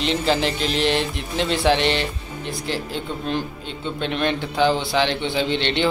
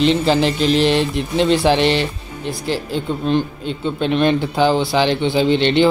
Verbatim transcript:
clean करने के लिए जितने भी सारे इसके इक्विपमेंट था वो सारे को सभी रेडी